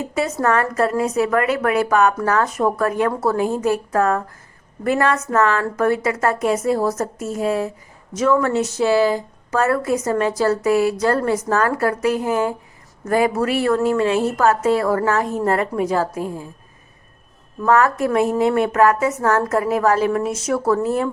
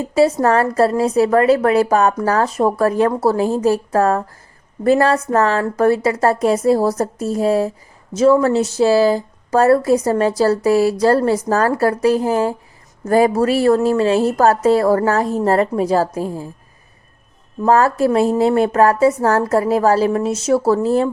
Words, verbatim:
नित्य स्नान करने से बड़े बड़े पाप नाश होकर यम को नहीं देखता। बिना स्नान पवित्रता कैसे हो सकती है? जो मनुष्य पर्व के समय चलते जल में स्नान करते हैं वह बुरी योनि में नहीं पाते और ना ही नरक में जाते हैं। माघ के महीने में प्रातः स्नान करने वाले मनुष्यों को नियम